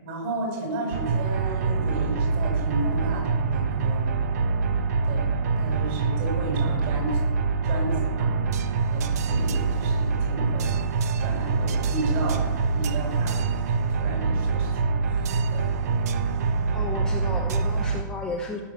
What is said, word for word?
然后前段时间也一直在听方大同的歌，对，他就是最后一张专辑专辑嘛，对，所以就是听会，本来你知道你知道他突然离世的事情，对。哦，我知道，我当时的话也是